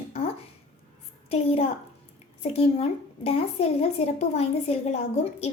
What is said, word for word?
R sclera. Second one, dash செல்கள் சிறப்பு வாய்ந்த செல்கள் ஆகும்.